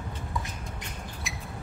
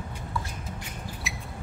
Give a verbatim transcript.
(no speech)